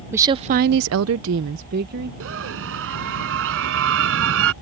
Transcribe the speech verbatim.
We shall find these elder demons figuring